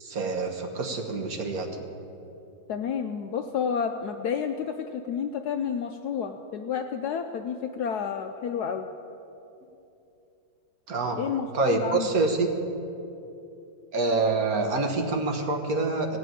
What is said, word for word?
في في قصة المشاريع دي؟ تمام. بص، هو مبدئيا كده فكرة ان انت تعمل مشروع في الوقت ده فدي فكرة حلوة قوي. ايه اه المشروع اللي طيب بص يا عندك؟ سيدي، آه انا في كم مشروع كده